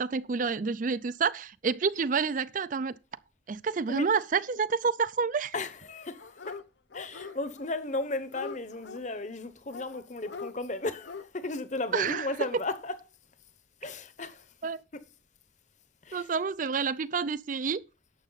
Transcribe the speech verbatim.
certaines couleurs de cheveux et tout ça. Et puis tu vois les acteurs et t'es en mode, est-ce que c'est vraiment oui. à ça qu'ils étaient censés ressembler? Au final, non, même pas, mais ils ont dit, euh, ils jouent trop bien, donc on les prend quand même. J'étais là, bon, oui, moi ça me va. Ouais. Sincèrement, c'est vrai, la plupart des séries,